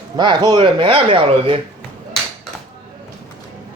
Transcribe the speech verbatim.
มาโทรเอิ้นแม่แล้วเลยสิ